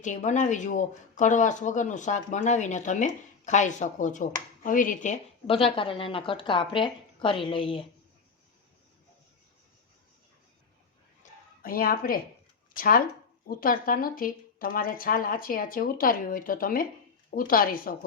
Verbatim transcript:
તે બનાવી જુઓ, કડવાશ વગરનું શાક બનાવીને તમે ખાઈ શકો છો। આવી રીતે બધા કારેલાના કટકા આપણે કરી લઈએ। અહીંયા આપણે છાલ ઉતારતા નથી, તમારે છાલ આછે આછે ઉતારવી હોય તો તમે ઉતારી શકો।